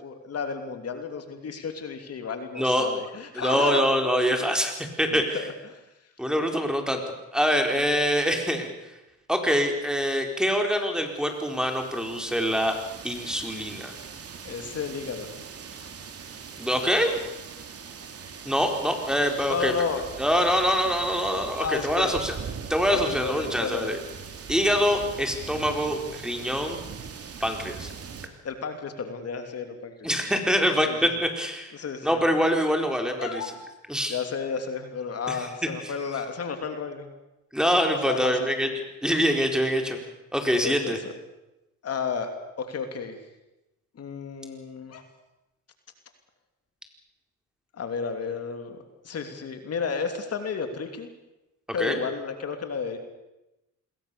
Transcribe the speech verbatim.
la del Mundial de dos mil dieciocho, dije, igual y no. No, no, no, no, ya es fácil. Uno bruto, pero no tanto. A ver, eh, ok, eh, ¿qué órgano del cuerpo humano produce la insulina? Es el hígado. ¿Ok? No, no, eh, okay. no, no, no, no, no, no, no, ok, te voy a dar las opciones, te voy a dar las opciones, un chance, ¿vale? Hígado, estómago, riñón, páncreas. El páncreas, perdón, ya sé, el páncreas. el páncreas. Sí, sí. No, pero igual, igual no vale, perdice. Ya sé, ya sé, pero, ah, se me fue, la, se me fue el rollo. No, no importa, bien, bien hecho, bien hecho, bien hecho. Ok, sí, siguiente. Ah, uh, ok, ok. Mm. A ver, a ver. Sí, sí, sí. Mira, esta está medio tricky. Ok. Pero igual creo que la de.